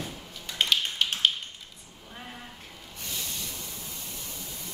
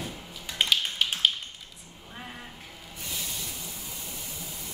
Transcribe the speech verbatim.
(no speech)